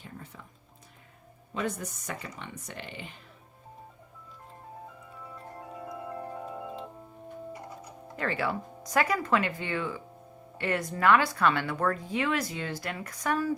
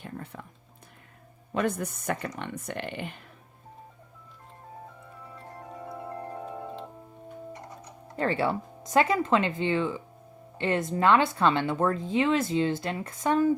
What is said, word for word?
Camera fell. What does the second one say? There we go. Second point of view is not as common. The word you is used and some